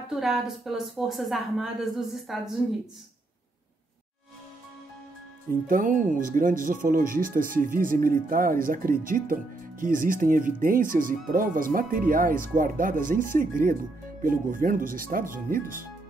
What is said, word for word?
capturados pelas Forças Armadas dos Estados Unidos. Então, os grandes ufologistas civis e militares acreditam que existem evidências e provas materiais guardadas em segredo pelo governo dos Estados Unidos?